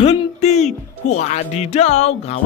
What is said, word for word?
Henti. Wadidaw,